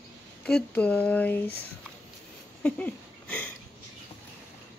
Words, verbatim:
Good boys.